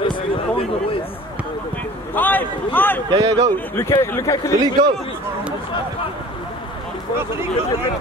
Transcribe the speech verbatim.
Yeah, yeah, go. Look at, look at Khalid, go.